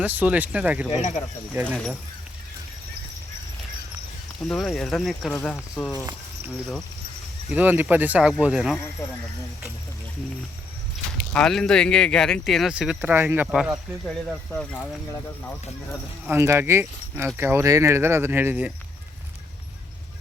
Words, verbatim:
ಸೋಲು ಎಷ್ಟನೇದು ಆಗಿರ್ಬೋದು? ಎರಡನೇದು. ಒಂದು ವೇಳೆ ಎರಡನೇ ಕರದ ಹಸು ಇದು ಇದು ಒಂದು ಇಪ್ಪತ್ತು ದಿವಸ ಆಗ್ಬೋದೇನೋ. ಹ್ಞೂ ಹಾಲಿಂದು ಹೆಂಗೆ ಗ್ಯಾರಂಟಿ ಏನಾದ್ರು ಸಿಗುತ್ತಾ ಹೆಂಗಪ್ಪ? ಹಂಗಾಗಿ ಅವ್ರು ಏನು ಹೇಳಿದಾರೆ ಅದನ್ನು ಹೇಳಿದ್ವಿ.